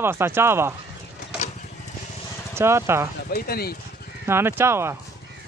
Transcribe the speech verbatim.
Basta Java. Java. Nah, ini Java.